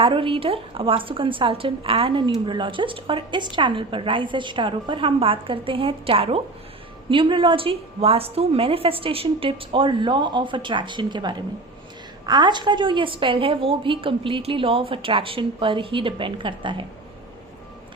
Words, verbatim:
Tarot reader, vastu consultant and a numerologist. और इस channel पर राइज एज टैरो पर हम बात करते हैं tarot, numerology, vastu, manifestation tips और लॉ ऑफ अट्रैक्शन के बारे में। आज का जो ये स्पेल है वो भी कंप्लीटली लॉ ऑफ अट्रैक्शन पर ही डिपेंड करता है।